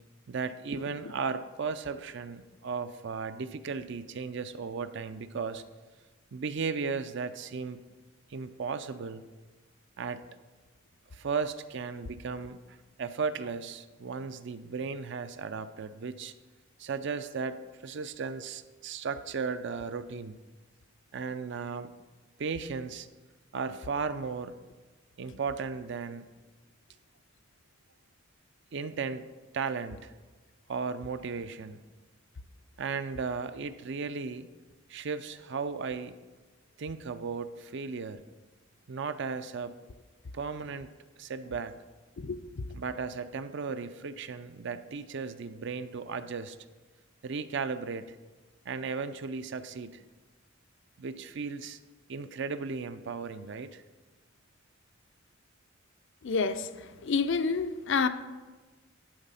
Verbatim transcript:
that even our perception of uh, difficulty changes over time because behaviors that seem impossible at first can become effortless once the brain has adapted, which suggests that persistence, structured uh, routine, and uh, patience are far more important than intent, talent, or motivation. And uh, it really shifts how I think about failure, not as a permanent setback, but as a temporary friction that teaches the brain to adjust, recalibrate, and eventually succeed, which feels incredibly empowering, right? Yes, even uh,